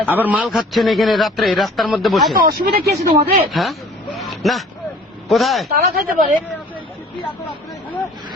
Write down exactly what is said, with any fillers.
আবার মাল খাচ্ছেন এখানে রাত্রে রাস্তার মধ্যে বসে। অসুবিধা কি আছে তোমাদের? হ্যাঁ না কোথায় তারা খাইতে পারে।